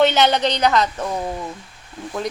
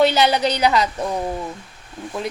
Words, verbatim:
ilalagay lahat. Oh, ang kulit